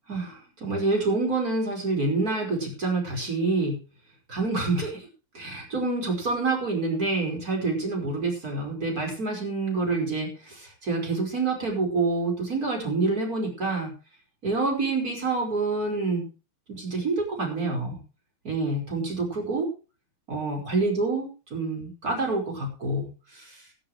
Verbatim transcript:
아 정말 제일 좋은 거는 사실 옛날 그 직장을 다시 가는 건데 쪼금 접선은 하고 있는데 잘 될지는 모르겠어요. 근데 말씀하신 거를 인제 제가 계속 생각해 보고 또 생각을 정리를 해 보니까 에어비앤비 사업은 좀 진짜 힘들 것 같네요. 예. 덩치도 크고 어 관리도 좀 까다로울 것 같고.